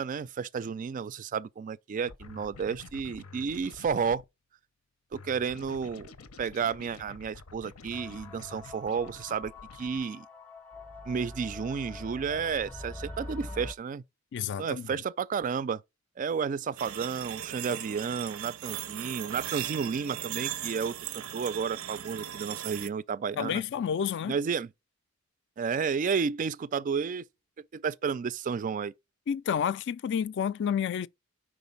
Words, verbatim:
né? Festa junina, você sabe como é que é aqui no Nordeste, e forró. Tô querendo pegar a minha, a minha esposa aqui e dançar um forró. Você sabe aqui que mês de junho e julho é sempre dia de festa, né? Exato. Então é festa pra caramba. É o Wesley Safadão, o Xande Avião, Natanzinho, Natanzinho Lima também, que é outro cantor agora famoso aqui da nossa região, Itabaiana. Tá bem famoso, né? Mas, e, é, e aí, tem escutado esse? O que você tá esperando desse São João aí? Então, aqui por enquanto, na minha região,